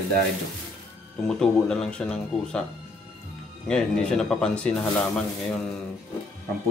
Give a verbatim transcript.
Dahil tumutubo na lang siya ng kusa. Ngayon, hindi siya napapansin na halaman. Ngayon,